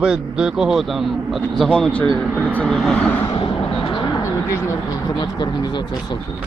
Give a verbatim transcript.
Ви до якого там загону чи поліцейського? Молодіжна громадська організація «Сокіл».